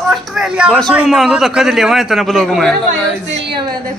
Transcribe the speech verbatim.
Australia बस वो मान तो धक्का दे लिया इतना ब्लॉग में ऑस्ट्रेलिया में